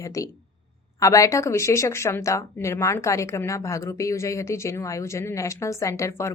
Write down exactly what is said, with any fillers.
હતી। આ બેઠક વિશેષ ક્ષમતા નિર્માણ કાર્યક્રમના ભાગરૂપે યોજાઈ હતી, જેનું આયોજન નેશનલ સેન્ટર ફોર